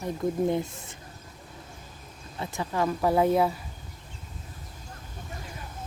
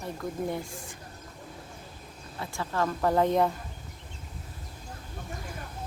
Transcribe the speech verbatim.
My goodness. At saka ang palaya.